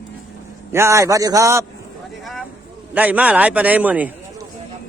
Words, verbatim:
เนี่ยไอ้สวัสดีครับสวัสดีครับได้มาหลายปานใดมื้อนี้